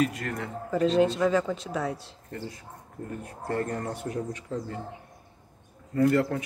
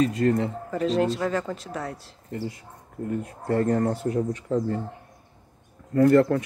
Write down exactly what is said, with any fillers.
Pedir, né? Agora a gente eles, vai ver a quantidade. Eles, eles peguem a nossa jabuticabinha. Vamos ver a quantidade.